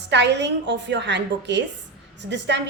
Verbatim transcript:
styling of your hand bouquets. So this time